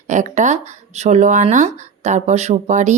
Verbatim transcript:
একটা ষোলো আনা, তারপর সুপারি,